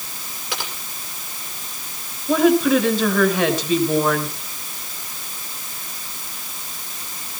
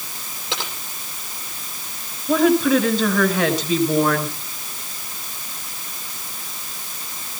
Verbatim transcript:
What had put it into her head to be born?